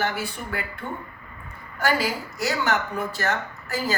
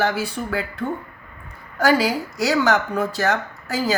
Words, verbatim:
લાવીશું બેઠું અને એ માપનો ચાપ અહીંયા